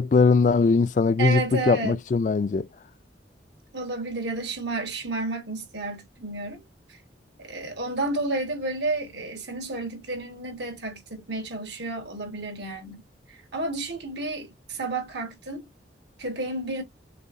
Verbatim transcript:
Larından bir insana Evet, gıcıklık yapmak evet. için bence. Olabilir ya da şımar, şımarmak mı istiyor artık bilmiyorum. Ee, ondan dolayı da böyle e, senin söylediklerini de taklit etmeye çalışıyor olabilir yani. Ama düşün ki bir sabah kalktın, köpeğin bir